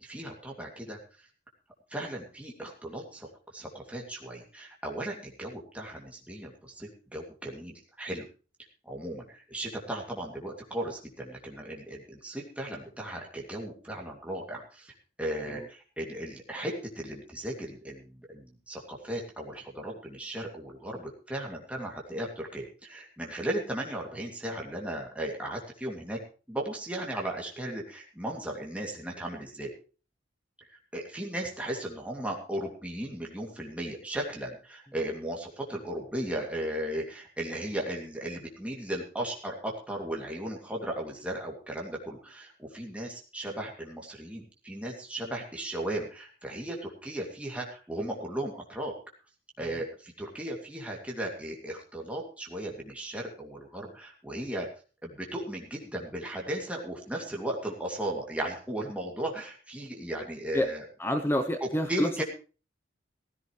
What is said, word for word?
فيها طابع كده فعلًا في اختلاط ثق ثقافات شوية، أولًا الجو بتاعها نسبيًا في الصيف جو جميل حلو عمومًا، الشتا بتاعها طبعًا دلوقتي قارس جدًا، لكن ال ال الصيف فعلًا بتاعها كجو فعلًا رائع. آآ إمم. ال ال حتّة الامتزاج ال ال الثقافات أو الحضارات بين الشرق والغرب فعلًا، فعلًا هتلاقيها في تركيا. من خلال التمانية وأربعين ساعة اللي أنا آآ قعدت فيهم هناك، بابُص يعني على أشكال منظر الناس هناك عامل إزاي. آآ في ناس تحس إن هم أوروبيين مليون في المِيّة شكلًا، آآ المواصفات الأوروبية آآ اللي هي ال اللي بتميل للأشقر أكتر والعيون الخضرا أو الزرقا والكلام ده كلّه، وفي ناس شبه المصريين، في ناس شبه الشوام، فهي تركيا فيها وهُم كلّهم أتراك، آآ اهم. في تركيا فيها كده آآ اختلاط شوية بين الشرق والغرب، وهي بتؤمن جدًا بالحداثة وفي نفس الوقت الأصالة، يعني هو الموضوع فيه يعني ي آآ عارف اللي هو فيها فيها كوكتيل اختلاط ثق ك